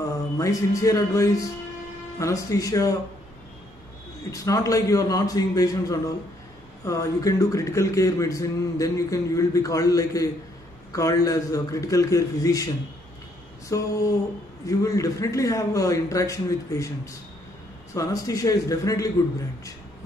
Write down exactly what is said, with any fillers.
Uh, my sincere advice, anesthesia, it's not like you are not seeing patients and all. Uh, you can do critical care medicine, then you can you will be called like a called as a critical care physician. So you will definitely have uh, interaction with patients. So anesthesia is definitely good branch.